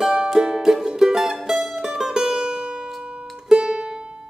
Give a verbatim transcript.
(no speech)